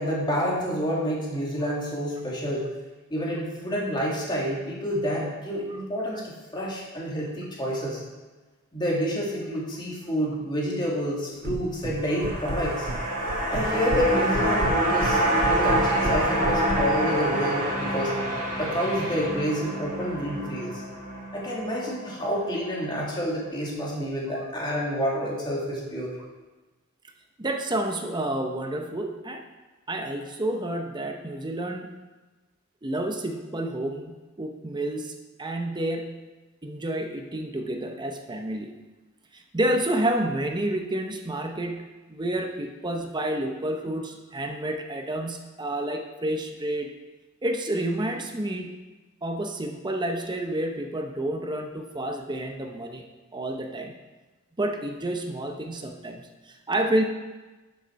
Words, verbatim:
And that balance is what makes New Zealand so special. Even in food and lifestyle, people there give importance to fresh and healthy choices. Their dishes include seafood, vegetables, fruits, and dairy products. I hear that New Zealand milk is milk and cheese are famous all over the world because the cows they graze in open green fields. I can imagine how clean and natural the taste must be when the air and water itself is pure. That sounds uh, wonderful. And I also heard that New Zealand loves simple home cooked meals and they enjoy eating together as family. They also have many weekends market where people buy local fruits, handmade items uh, like fresh bread. It reminds me of a simple lifestyle where people don't run too fast behind the money all the time, but enjoy small things sometimes. I feel